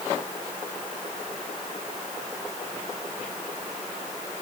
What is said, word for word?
(no speech)